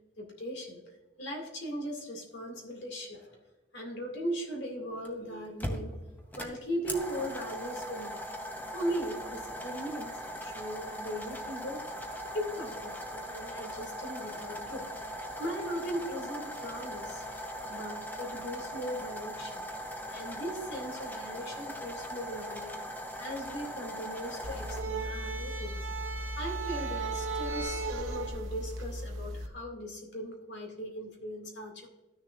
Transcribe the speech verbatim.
reputation, life changes, responsibilities shift, and routine should evolve the name while keeping core values alive. For me, discipline means showing up daily even imperfectly and adjusting without guilt. My routine isn't flawless, but it gives me a direction, and this sense of direction keeps me moving as we continue to explore our routines. I feel there's still so much to discuss about how discipline quietly influences our job.